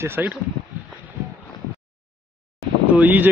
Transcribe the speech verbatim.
side तो ये